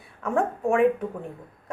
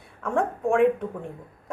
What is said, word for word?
আমরা পরেরটুকু নিব।